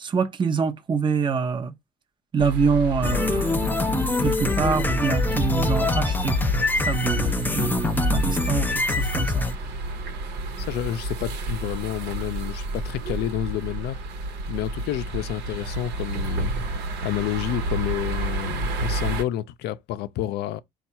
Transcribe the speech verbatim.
soit qu'ils ont trouvé euh, l'avion euh, quelque part, ou bien qu'ils ont acheté ça de, de, de Pakistan, ou quelque chose comme ça. Ça, je ne sais pas vraiment moi-même, je ne suis pas très calé dans ce domaine-là, mais en tout cas, je trouvais ça intéressant comme analogie ou comme euh, un symbole, en tout cas, par rapport à